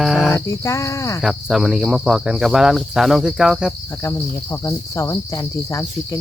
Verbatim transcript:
สวัสดีจ้าครับสวัสดีก็มาพอกันกับบ้านกับสาวน้องคือเก่าครับแล้วก็วันนี้พอกันเสาร์วันจันทร์ที่สามสิบกัน